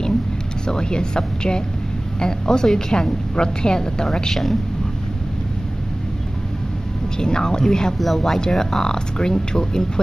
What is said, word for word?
So here's subject, and also you can rotate the direction. Okay, now you have the wider uh, screen to input